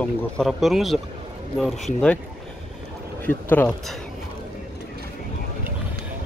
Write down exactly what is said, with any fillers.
Қарап көріңіз, дәр ушындай фит тұрады.